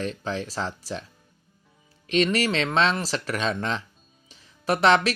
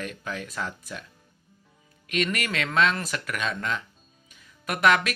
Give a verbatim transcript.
baik-baik saja. Ini memang sederhana, tetapi